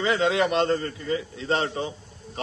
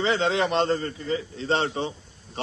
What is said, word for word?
நிறைய மாதங்களுக்கு இதாகட்டும்.